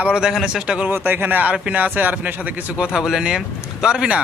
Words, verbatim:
আবারও দেখানোর চেষ্টা করবো। তো এখানে আরফিনা আছে, আরফিনার সাথে কিছু কথা বলে নিয়ে। তো আরফিনা